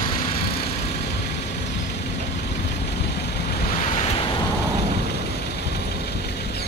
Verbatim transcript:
(no speech)